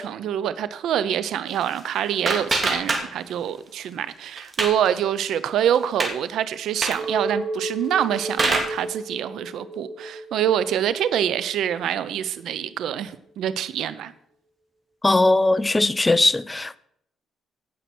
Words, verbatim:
就如果他特别想要，然后卡里也有钱，然后他就去买。如果就是可有可无，他只是想要，但不是那么想要，他自己也会说不。所以我觉得这个也是蛮有意思的一个一个体验吧。哦，确实确实。